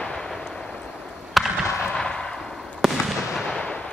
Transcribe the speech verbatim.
(no speech)